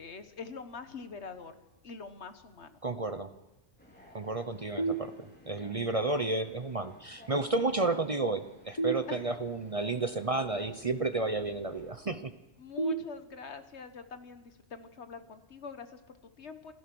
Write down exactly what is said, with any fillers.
es, es lo más liberador y lo más humano. Concuerdo, concuerdo contigo en esta parte. Es liberador y es, es humano. Me gustó mucho hablar contigo hoy. Espero tengas una linda semana y siempre te vaya bien en la vida. Muchas gracias. Yo también disfruté mucho hablar contigo. Gracias por tu tiempo.